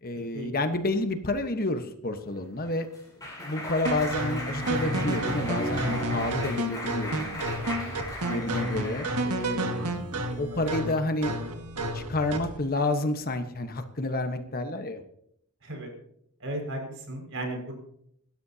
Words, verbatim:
Ee, yani bir belli bir para veriyoruz spor salonuna ve bu para bazen aşılabiliyor, değil mi? Bazen pahalı da gelebiliyor yerine göre. Ee, o parayı da hani çıkarmak lazım sanki, hani hakkını vermek derler ya. Evet. Evet, haklısın. Yani bu